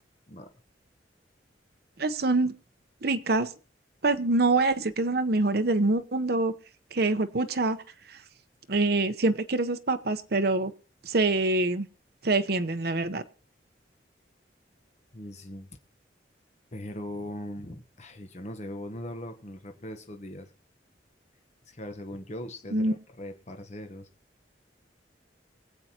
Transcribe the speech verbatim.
No. Pues son ricas, pues no voy a decir que son las mejores del mundo, que pucha, eh, siempre quiero esas papas, pero se, se defienden, la verdad. Y sí. Pero, ay, yo no sé, vos no has hablado con el repre de estos días. Es que, a ver, según yo, ustedes Mm, eran re parceros.